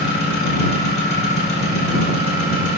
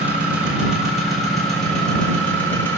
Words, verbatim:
(no speech)